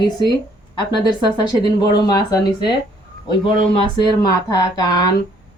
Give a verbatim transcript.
গেছি আপনাদের চাচা সেদিন বড় মাছ আনিছে, ওই বড় মাছের মাথা কান